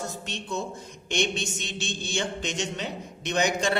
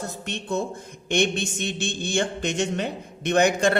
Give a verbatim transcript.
P को A B C D E F pages में divide कर रहा है।